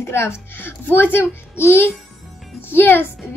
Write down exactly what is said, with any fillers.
Крафт. Вводим и... Yes!